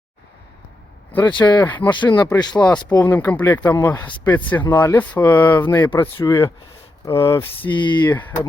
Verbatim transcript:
До речі, машина прийшла з повним комплектом спецсигналів. В неї працює всі